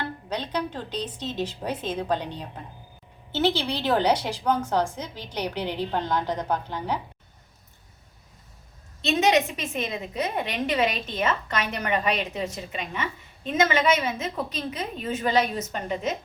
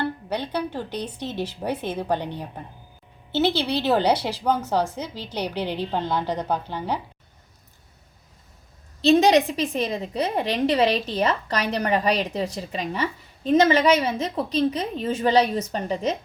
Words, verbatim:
Welcome to tasty dish by Setu Palaniappan. இன்றைக்கி வீடியோவில் schezwan sauce வீட்டில் எப்படி ரெடி பண்ணலான்றதை பார்க்கலாங்க. இந்த ரெசிபி செய்கிறதுக்கு ரெண்டு வெரைட்டியாக காய்ந்த மிளகாய் எடுத்து வச்சுருக்கிறேங்க. இந்த மிளகாய் வந்து குக்கிங்க்கு யூஸ்வலாக யூஸ் பண்ணுறது.